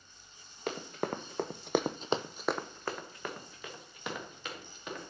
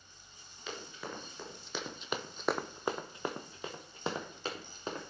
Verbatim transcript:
(no speech)